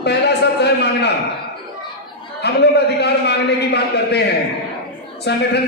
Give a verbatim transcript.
पहला शब्द है मांगना। हम लोग अधिकार मांगने की बात करते हैं। संगठन